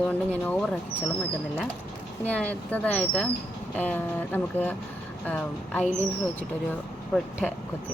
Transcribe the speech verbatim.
അതുകൊണ്ട് ഞാൻ ഓവറാക്കി ചെളന്നിക്കുന്നില്ല. ഇനി അടുത്തതായിട്ട് നമുക്ക് ഐലൈനർ വെച്ചിട്ടൊരു പൊട്ട് കൊത്തി